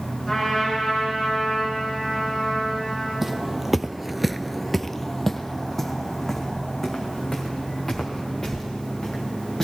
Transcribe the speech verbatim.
(no speech)